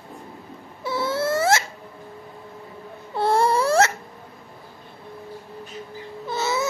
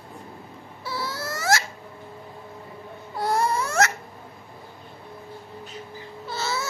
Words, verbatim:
(no speech)